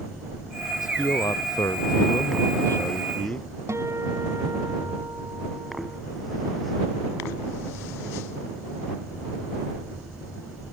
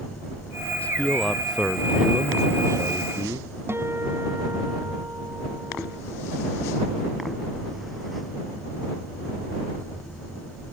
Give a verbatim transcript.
Heal up for Caleb.